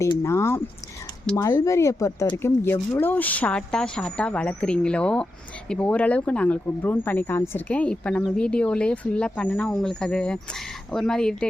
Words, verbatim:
அப்படின்னா, மல்பெரியை பொறுத்த வரைக்கும் எவ்வளோ ஷார்ட்டாக ஷார்ட்டாக வளர்க்குறீங்களோ, இப்போ ஓரளவுக்கு நான் உங்களுக்கு ப்ரூன் பண்ணி காமிச்சிருக்கேன். இப்போ நம்ம வீடியோவிலே ஃபுல்லாக பண்ணினா உங்களுக்கு அது ஒரு மாதிரி இரிட்டேட்